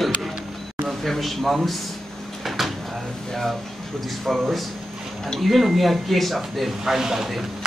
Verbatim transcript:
famous monks, uh, they are Buddhist followers, and even we have case of them, filed by them.